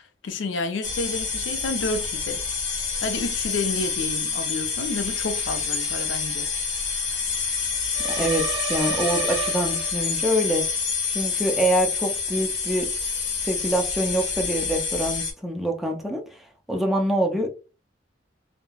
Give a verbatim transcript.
Düşün yani yüz T L'lik bir şeyi sen dört yüze, hadi üç yüz elliye diyelim alıyorsun ve bu çok fazla bir para bence. Evet yani o açıdan düşününce öyle. Çünkü eğer çok büyük bir sirkülasyon yoksa bir restoranın, lokantanın, o zaman ne oluyor?